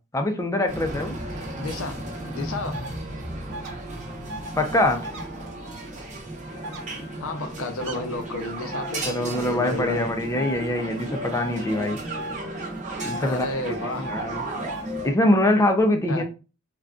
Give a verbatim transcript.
काफी सुंदर एक्ट्रेस है वो। दिशा दिशा पक्का? हाँ पक्का, चलो भाई लोग करो दिशा। चलो चलो भाई, बढ़िया बढ़िया, यही है यही है जिसे पता नहीं थी भाई। इसमें मृणाल ठाकुर भी थी।